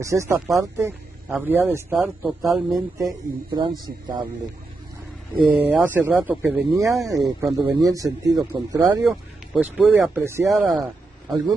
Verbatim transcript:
Pues esta parte habría de estar totalmente intransitable. Eh, hace rato que venía, eh, cuando venía en sentido contrario, pues pude apreciar a algunos